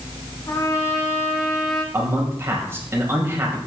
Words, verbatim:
A month passed, and unhappy